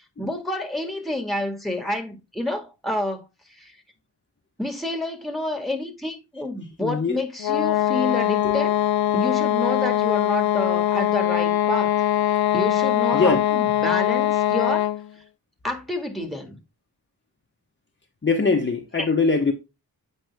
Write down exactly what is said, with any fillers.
book or anything, I would say. And you know uh, we say, like, you know anything what Ye- makes you feel addicted, you should know that you are not uh, at the right path. You should know how Yes, to balance your activity then. definitely. I totally agree.